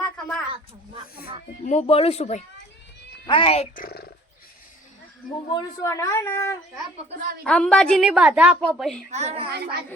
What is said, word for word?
હું બોલું છું ભાઈ, હું બોલું છું અંબાજી ની બાધા આપો ભાઈ.